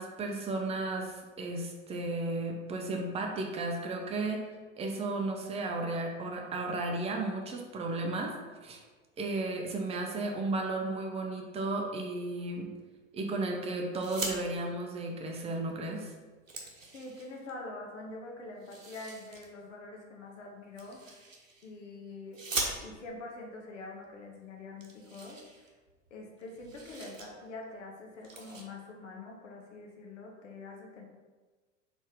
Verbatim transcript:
personas, este, pues empáticas. Creo que eso, no sé, ahorrar- ahor- ahorraría muchos problemas. Eh, se me hace un valor muy bonito y, y con el que todos deberíamos de crecer, ¿no crees? Sí, tienes toda la razón. Yo creo que la empatía es de los valores que más admiro y, y cien por ciento sería uno que le enseñaría a mis hijos. Este, siento que la empatía te hace ser como más humano, por así decirlo, te hace tener